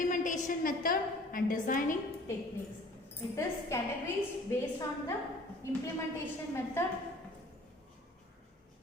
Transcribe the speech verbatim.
implementation method and designing techniques. It is categories based on the implementation method